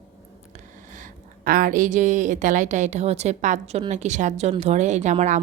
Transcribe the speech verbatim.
আর এই যে তেলাইটা এটা হচ্ছে পাঁচজন নাকি সাতজন ধরে, এটা আমার